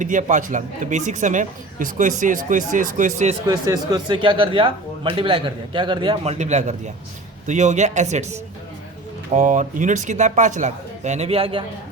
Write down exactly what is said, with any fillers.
दिया पाँच लाख, तो बेसिक समय इसको इससे इसको इससे इसको इससे इसको इससे इसको इससे क्या कर दिया, मल्टीप्लाई कर दिया, क्या कर दिया, मल्टीप्लाई कर दिया। तो ये हो गया एसेट्स। और यूनिट्स कितना है, पाँच लाख, तो एन ए भी आ गया।